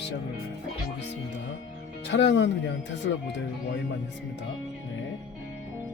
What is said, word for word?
시작을 해보겠습니다. 차량은 그냥 테슬라 모델 Y만 있습니다. 네.